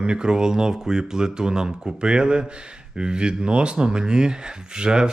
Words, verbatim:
Мікроволновку і плиту нам купили. Відносно мені вже